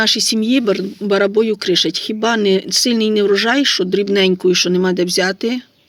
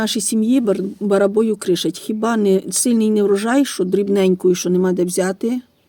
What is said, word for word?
нашій сім'ї барабою кришать. Хіба не сильний неврожай, що дрібненькою, що нема де взяти,